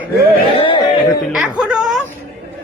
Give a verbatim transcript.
এখনো